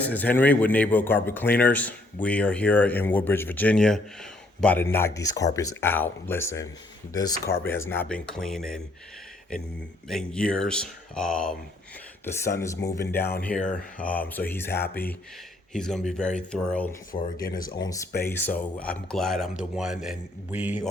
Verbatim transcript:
This is Henry with Neighborhood Carpet Cleaners. We are here in Woodbridge, Virginia. About to knock these carpets out. Listen, this carpet has not been cleaned in in in years. Um, the son is moving down here, um, so he's happy. He's gonna be very thrilled for getting his own space. So I'm glad I'm the one, and we